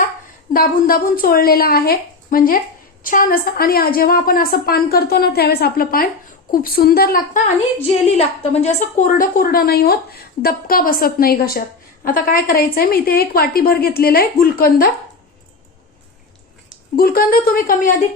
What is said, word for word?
दाबून दाबून चोळलेला आहे, म्हणजे छान असं. आणि जेव्हा आपण असं पान करतो ना त्यावेळेस आपलं पान खूप सुंदर लागतं आणि जेली लागतं, म्हणजे असं कोरडं कोरडं नाही होत, दबका बसत नाही घशात. आता काय करायचंय, मी इथे एक वाटीभर घेतलेलं आहे गुलकंद. गुलकंद तुम्ही कमी अधिक